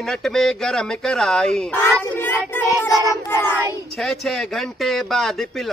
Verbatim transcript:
Minute में गरम कराई, पाँच मिनट में गरम कराई, छह छह घंटे बाद पिला।